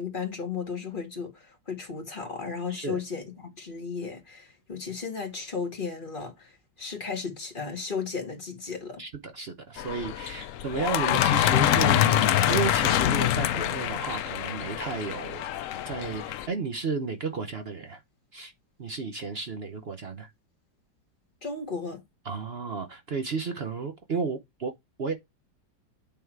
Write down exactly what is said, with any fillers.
一般周末都是会做会除草啊，然后修是。剪一下枝叶，尤其现在秋天了，是开始呃修剪的季节了。是的，是的，所以怎么样？你们其实就因为其实因为在国内的话，可能没太有在。哎，你是哪个国家的人？你是以前是哪个国家的？中国。哦，对，其实可能因为我我我也